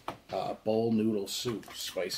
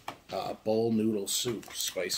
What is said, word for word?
uh, bowl noodle soup, spicy.